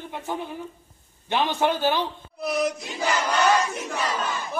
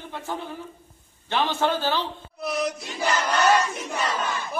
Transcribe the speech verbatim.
पंच साहब जाओ मैं सड़क दे रहा हूँ।